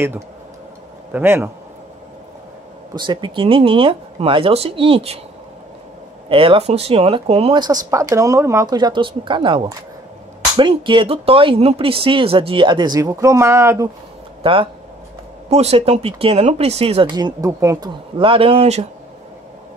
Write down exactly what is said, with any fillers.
Tá vendo? Por ser pequenininha, mas é o seguinte, ela funciona como essas padrão normal que eu já trouxe no canal, ó. Brinquedo toy não precisa de adesivo cromado, tá? Por ser tão pequena, não precisa de, do ponto laranja.